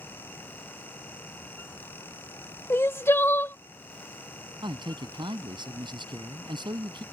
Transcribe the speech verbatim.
Please don't. I'll take it kindly, said Missus Carey, and so you keep